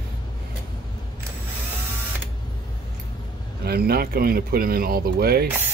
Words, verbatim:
And I'm not going to put them in all the way.